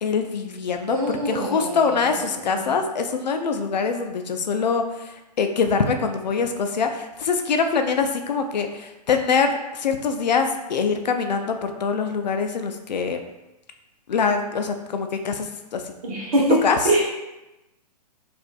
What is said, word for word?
él viviendo, porque justo una de sus casas es uno de los lugares donde yo suelo eh, quedarme cuando voy a Escocia. Entonces quiero planear así como que tener ciertos días e ir caminando por todos los lugares en los que, la, o sea, como que hay casas así, tu casa.